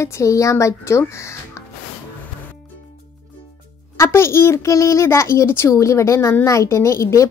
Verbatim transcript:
ചെയ്യാൻ പറ്റും. അപ്പോൾ ഈർക്കലിയിൽ ഇതാ ഈ ഒരു ചൂല് ഇവിടെ നന്നായിട്ട് തന്നെ ഇതേ